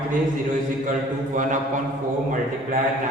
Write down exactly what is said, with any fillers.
zero is equal to one upon four multiply